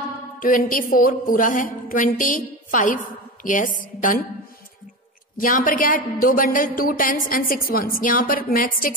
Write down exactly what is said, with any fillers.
Twenty four पूरा है, twenty five, yes done. यहाँ पर क्या है, दो bundle, to tense and six ones. यहाँ पर मैच स्टिक